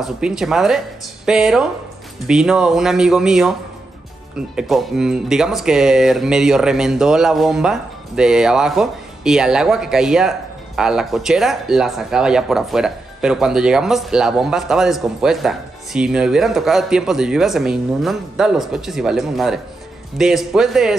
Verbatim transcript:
a su pinche madre, pero vino un amigo mío, digamos que medio remendó la bomba de abajo y al agua que caía a la cochera la sacaba ya por afuera. Pero cuando llegamos la bomba estaba descompuesta. Si me hubieran tocado tiempos de lluvia se me inundan los coches y valemos madre. Después de